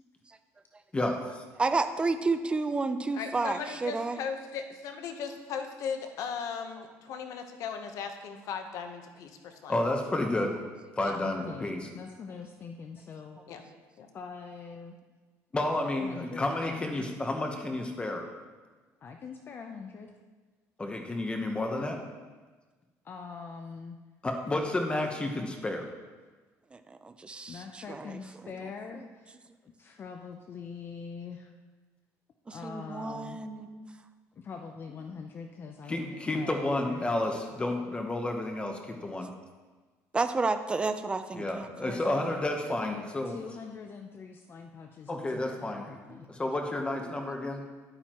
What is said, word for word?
Yeah. I got three two two one two five. Right, Should I? Posted, somebody just posted um twenty minutes ago and is asking five diamonds a piece for slime. Oh, that's pretty good. Five diamonds a piece. That's what I was thinking. So yeah, five. Well, I mean, how many can you? How much can you spare? I can spare a hundred. Okay, can you give me more than that? Um. Uh, what's the max you can spare? I'll just max I can spare. Probably. Let's see, um, one. Probably one hundred because I keep keep the one, Alice. Don't roll everything else. Keep the one. That's what I. Th that's what I think. Yeah, it's a hundred. That's fine. So two hundred and three slime pouches. Okay, that's fine. So what's your knight's number again?